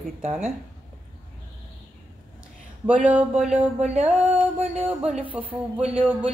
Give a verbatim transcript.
ਕੀਤਾ ना। बोलो बोलो बोलो बोलो बोलो फफू बोलो बोलो।